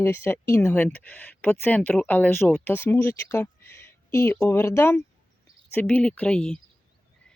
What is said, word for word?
Інгленд по центру, але жовта смужечка. І овердам – це білі краї.